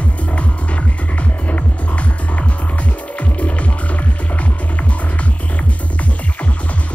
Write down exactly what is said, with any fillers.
(no speech)